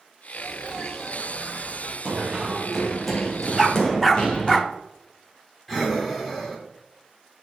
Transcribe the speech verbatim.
(no speech)